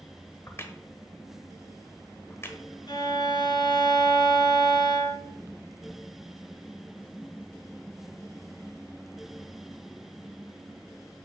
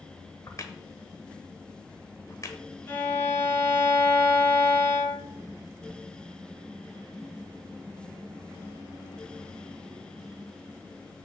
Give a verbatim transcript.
(no speech)